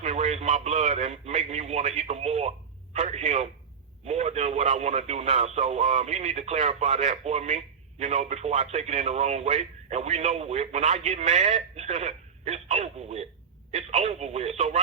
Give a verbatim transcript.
raise my blood and make me want to even more hurt him more than what I want to do now. So um, he need to clarify that for me, you know, before I take it in the wrong way. And we know when I get mad, it's over with. It's over with. So right